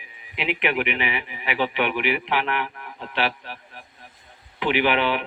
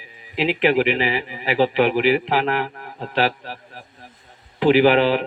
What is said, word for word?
এনিকা করি না একত্তর করি থানা অর্থাৎ পরিবারের